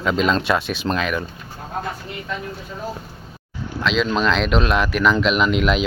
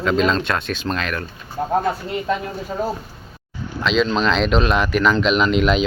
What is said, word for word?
Kabilang chassis mga idol. Baka masingitan yung sa loob. Ayun mga idol, uh, tinanggal na nila yung